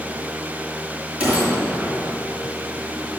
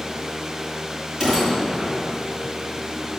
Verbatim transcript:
(no speech)